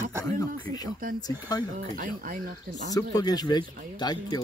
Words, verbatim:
Ein nach dem anderen. Super geschmeckt. Danke.